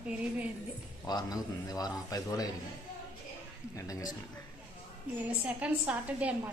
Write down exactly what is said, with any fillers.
పెరిగిపోయింది. వారం అవుతుంది, వారం పది రోజులు అయింది. సెకండ్ సాటర్డే అన్నమాట.